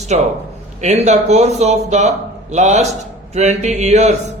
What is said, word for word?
Stop. In the course of the last twenty years,